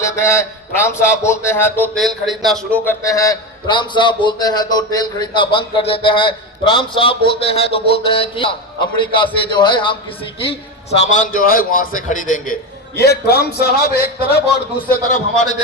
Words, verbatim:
लेते हैं। राम साहब बोलते हैं तो तेल खरीदना शुरू करते हैं, राम साहब बोलते हैं तो तेल खरीदना बंद कर देते हैं, राम साहब बोलते हैं तो बोलते हैं कि अमेरिका से जो है हम किसी की सामान जो है वहां से खरीदेंगे। ये ट्रम्प साहब एक तरफ और दूसरे तरफ हमारे